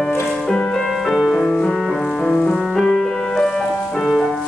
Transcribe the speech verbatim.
(no speech)